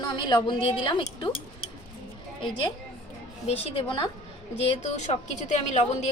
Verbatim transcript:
আমি লবণ দিয়ে দিলাম একটু, এই যে বেশি দেব না, যেহেতু সব কিছুতে আমি লবণ দিয়ে